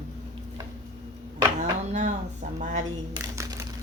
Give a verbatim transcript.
I don't know. Somebody's